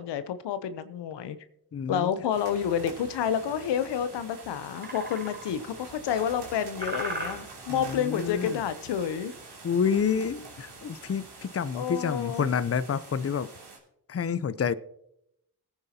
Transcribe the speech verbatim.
ใหญ่เพราะพ่อเป็นนักมวยแล้วพอเราอยู่กับเด็กผู้ชายแล้วก็เฮลเฮลตามภาษาพอคนมาจีบเขาก็เข้าใจว่าเราแฟนเยอะอะไรเงี้ยมอบเพลงหัวใจกระดาษเฉยอุ้ยพี่พี่จำพี่จำคนนั้นได้ปะคนที่แบบให้หัวใจ